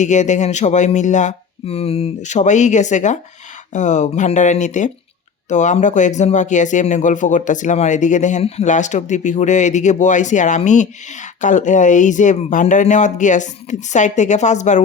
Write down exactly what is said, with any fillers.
দিকে দেখেন সবাই মিল্লা সবাই গেছে গা ভান্ডারা নিতে, তো আমরা কয়েকজন বাকি আছি, এমনি গল্প করতেছিলাম। আর এদিকে দেখেন লাস্ট অব্দি পিহুরে এদিকে বো আইসি, আর আমি কাল এই যে ভান্ডারে নেওয়াত গিয়া সাইড থেকে পাঁচবার